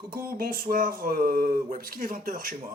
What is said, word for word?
Coucou, bonsoir, euh, ouais, parce qu'il est vingt heures chez moi.